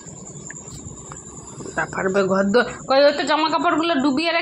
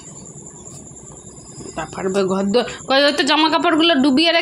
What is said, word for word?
তারপরে ঘর তো জামা কাপড়গুলো ডুবিয়ে